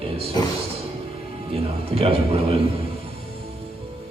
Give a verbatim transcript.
It's just, you know, the guys are brilliant.